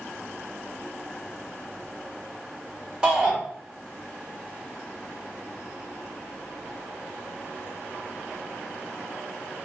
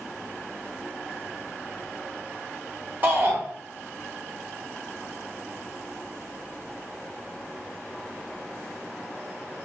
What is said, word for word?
(no speech)